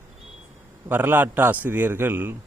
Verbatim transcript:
வரலாற்றாசிரியர்கள்